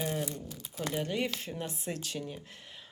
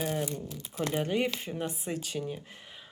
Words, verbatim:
кольорів насичені.